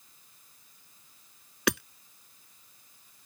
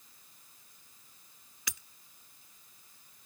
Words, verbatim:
(no speech)